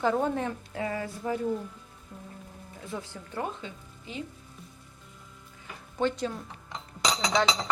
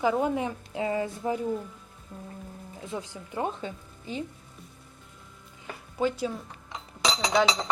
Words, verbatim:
Макарони е, зварю е, зовсім трохи і потім далі